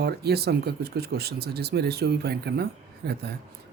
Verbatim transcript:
और ये सम का कुछ कुछ क्वेश्चन है जिसमें रेशियो भी फाइंड करना रहता है।